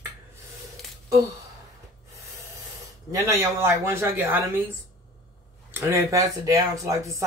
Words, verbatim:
Oh. You know, y'all like once y'all get enemies and they pass it down to like the side.